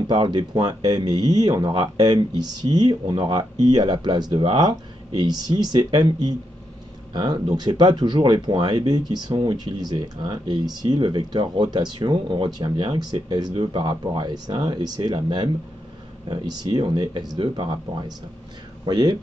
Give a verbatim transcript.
On parle des points M et I, on aura M ici, on aura I à la place de A, et ici c'est M I. Hein, donc ce n'est pas toujours les points A et B qui sont utilisés. Hein, et ici le vecteur rotation, on retient bien que c'est S deux par rapport à S un, et c'est la même. Euh, ici on est S deux par rapport à S un. Vous voyez ?